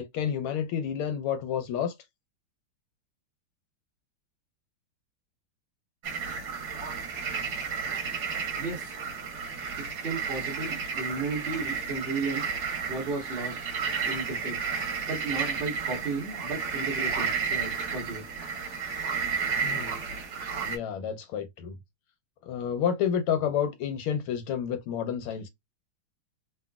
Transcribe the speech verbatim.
Can humanity relearn what was lost? Yes, it can possible. Humanity can relearn what was lost in the text, but not by copying, but integrating. Yeah, it's possible. Yeah, that's quite true. Uh, what if we talk about ancient wisdom with modern science?